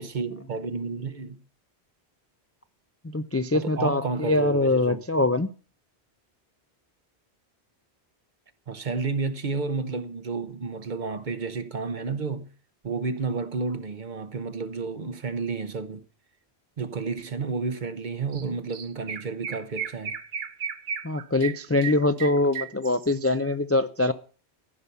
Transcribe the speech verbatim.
सी है भी नहीं मिल रहे। तुम टीसीएस तो में तो आप कहाँ आपके कर रहे यार हो वैसे जॉब? अच्छा होगा ना। हाँ, सैलरी भी अच्छी है और मतलब जो मतलब वहाँ पे जैसे काम है ना जो, वो भी इतना वर्कलोड नहीं है वहाँ पे, मतलब जो फ्रेंडली हैं सब, जो कलीग्स हैं ना वो भी फ्रेंडली हैं और मतलब उनका नेचर भी काफ़ी अच्छा है। हाँ, कलीग्स फ्रेंडली हो तो मतलब ऑफिस जाने में भी तो ज़रा